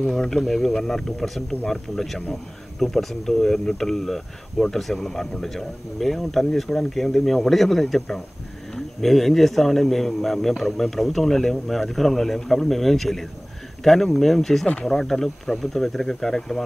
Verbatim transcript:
మూమెంట్లో maybe one or two percent మార్పు ఉండొచ్చాము, two percent neutral voters ఏమైనా మార్పు ఉండొచ్చాము. మేము టర్న్ చేసుకోవడానికి ఏమిటి, మేము ఒకటే చెప్ప చెప్పాము మేము ఏం చేస్తామని. మేము మేము మేము ప్రభుత్వంలో లేము, మేము అధికారంలో లేము, కాబట్టి మేమేం చేయలేదు. కానీ మేము చేసిన పోరాటాలు, ప్రభుత్వ వ్యతిరేక కార్యక్రమాలు